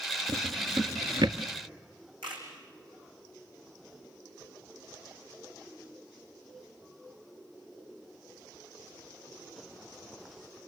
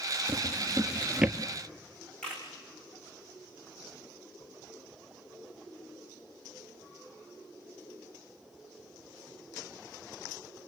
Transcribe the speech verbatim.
(no speech)